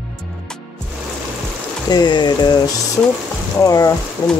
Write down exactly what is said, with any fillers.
Do the soup or